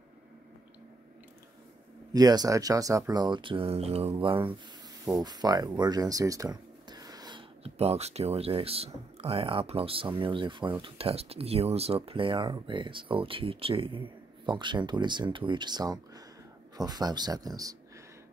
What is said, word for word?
Yes, I just uploaded the one forty-five version system. The bug still exists. I upload some music for you to test. Use a player with O T G function to listen to each song for five seconds.